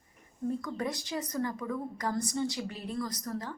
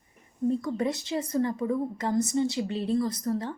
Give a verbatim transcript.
మీకు బ్రష్ చేస్తున్నప్పుడు గమ్స్ నుంచి బ్లీడింగ్ వస్తుందా?